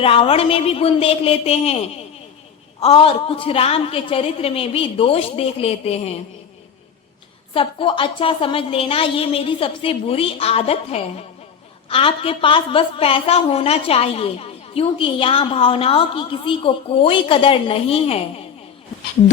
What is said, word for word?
रावण में भी गुण देख लेते हैं और कुछ राम के चरित्र में भी दोष देख लेते हैं। सबको अच्छा समझ लेना ये मेरी सबसे बुरी आदत है। आपके पास बस पैसा होना चाहिए, क्योंकि यहाँ भावनाओं की किसी को कोई कदर नहीं है।